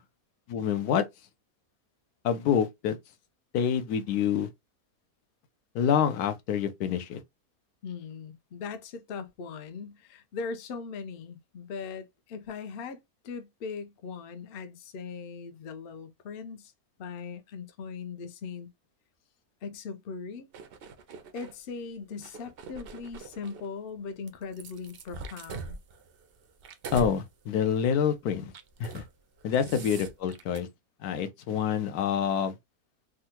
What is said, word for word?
I mean, what's a book that stayed with you long after you finish it? Hmm, that's a tough one. There are so many, but if I had to pick one, I'd say The Little Prince by Antoine de Saint Exupéry. It's a deceptively simple but incredibly profound. Oh, The Little Prince. That's a beautiful choice. Uh, it's one of